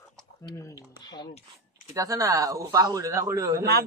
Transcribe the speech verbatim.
Hmm, kita sana, oh pahu dah, pahu dah.